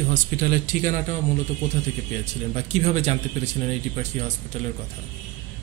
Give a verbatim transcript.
হসপিটালের ঠিকানাটা মূলত কোথা থেকে পেয়েছিলেন বা কিভাবে জানতে পেরেছিলেন এই ডিপার্সি হসপিটালের কথা?